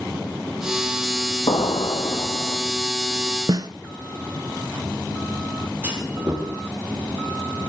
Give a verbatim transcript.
(no speech)